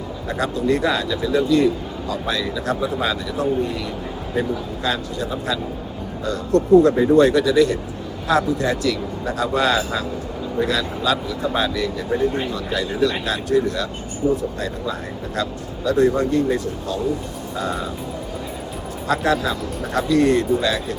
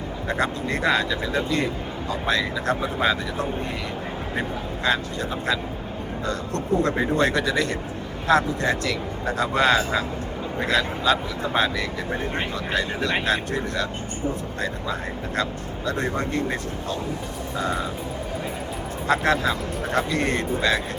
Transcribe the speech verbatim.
นะครับตรงนี้ก็อาจจะเป็นเรื่องที่ต่อไปนะครับรัฐบาลจะต้องมีในมุมของการประชาสัมพันธ์ควบคู่กันไปด้วยก็จะได้เห็นภาพที่แท้จริงนะครับว่าทางหน่วยงานรัฐหรือรัฐบาลเองเนี่ยไม่ได้นิ่งนอนใจในเรื่องของการช่วยเหลือผู้ประสบภัยทั้งหลายนะครับและโดยเฉพาะยิ่งในส่วนของพรรคการนำนะครับที่ดูแลเกี่ยว